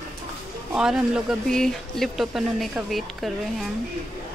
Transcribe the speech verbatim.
और हम लोग अभी लिफ्ट ओपन होने का वेट कर रहे हैं।